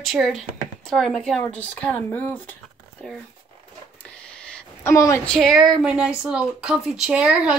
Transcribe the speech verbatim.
Richard. Sorry, my camera just kind of moved there. I'm on my chair, my nice little comfy chair.